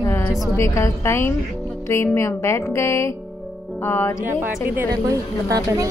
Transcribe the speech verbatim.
सुबह का time, train में हम बैठ गए और क्या पार्टी दे रहा कोई बता पहले।